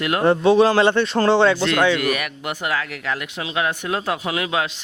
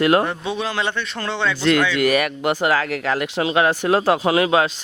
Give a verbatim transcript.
ছিল, বগুড়া মেলা থেকে সংগ্রহ করে এক বছর আগে এক বছর আগে কালেকশন করা ছিল, তখনই বয়স